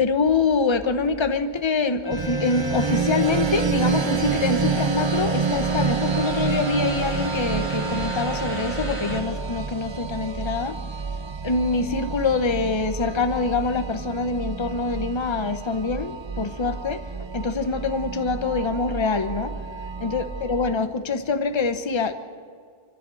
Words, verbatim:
Perú económicamente, ofi en, oficialmente, digamos que sí, en cifras macro está estable. Justo el otro día vi ahí algo que, que comentaba sobre eso, porque yo no, no, que no estoy tan enterada. En mi círculo de cercano, digamos, las personas de mi entorno de Lima están bien, por suerte. Entonces no tengo mucho dato, digamos, real, ¿no? Entonces, pero bueno, escuché a este hombre que decía,